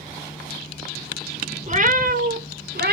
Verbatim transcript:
(no speech)